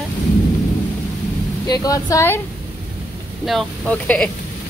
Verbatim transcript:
You gotta go outside? No? Okay.